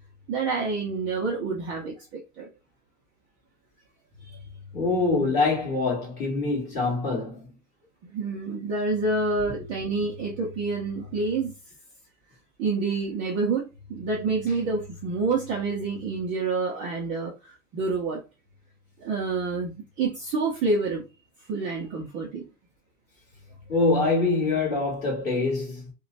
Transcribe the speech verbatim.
that I never would have expected. Oh, like what? Give me example. Hmm, there's a tiny Ethiopian place in the neighborhood that makes me the f- most amazing injera and uh, dorowat. Uh, it's so flavorful and comforting. Oh, I we heard of the place.